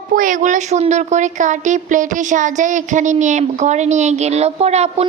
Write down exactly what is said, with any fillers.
আপু এগুলো সুন্দর করে কাটি প্লেটে সাজাই এখানে নিয়ে ঘরে নিয়ে গেল। পরে আপু